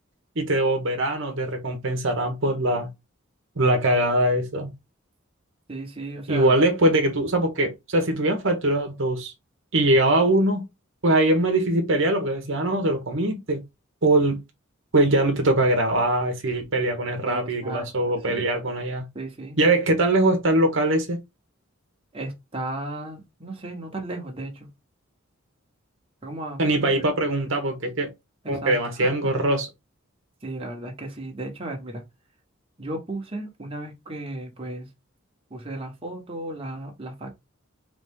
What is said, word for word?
Y te devolverán o te recompensarán por la, por la cagada esa. Sí, sí, o sea, Igual después de que tú, o sea, porque, o sea, si tú hubieran facturado dos y llegaba uno, pues ahí es más difícil pelear, lo que decía, "Ah, no, te lo comiste". O pues ya no te toca grabar, si pelea con el rápido, qué pasó, exacto, o sí, pelear con allá. sí, sí. Ya ves, ¿qué tan lejos está el local ese? Está, no sé, no tan lejos, de hecho. Está como a Ni para veinte ir para minutos. preguntar, porque es que como que Exacto. demasiado engorroso. Sí, la verdad es que sí. De hecho, a ver, mira, yo puse, una vez que, pues, puse la foto, la, la, fac-